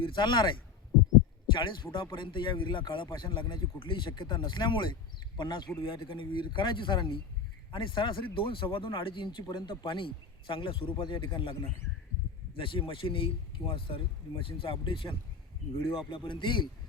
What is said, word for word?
विहीर चालणार आहे. चाळीस फुटापर्यंत या विहिरीला काळं पाषाण लागण्याची कुठलीही शक्यता नसल्यामुळे पन्नास फूट या ठिकाणी विहीर करायची सरांनी आणि सरासरी दोन सव्वा दोन अडीच इंचीपर्यंत पाणी चांगल्या स्वरूपाचं या ठिकाणी लागणार. जशी मशीन येईल किंवा सर मशीनचं अपडेशन व्हिडिओ आपल्यापर्यंत येईल